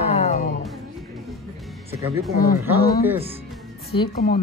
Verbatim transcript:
¿Se cambió como lo dejaba o qué es? Sí, como